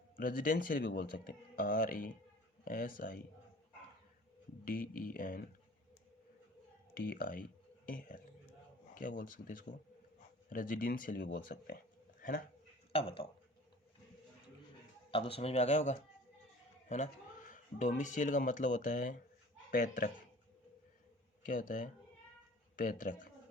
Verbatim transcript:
Residential भी बोल सकते हैं, R A S I D E N T I A L, क्या बोल सकते हैं इसको, रेजिडेंशियल भी बोल सकते हैं, है ना। अब बताओ, अब तो समझ में आ गया होगा, है ना। डोमिसाइल का मतलब होता है पैतृक, क्या होता है, पैतृक,